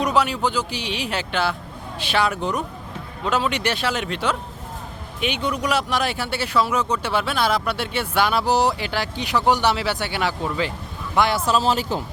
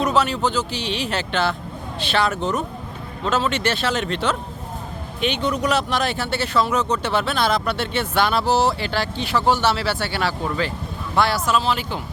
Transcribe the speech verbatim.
কুরবানি উপযোগী একটা ষাঁড় গরু, মোটামুটি দেশালের ভিতর। এই গরুগুলো আপনারা এখান থেকে সংগ্রহ করতে পারবেন। আর আপনাদেরকে জানাবো এটা কি সকল দামে বেচা কেনা করবে। ভাই আসসালামু আলাইকুম।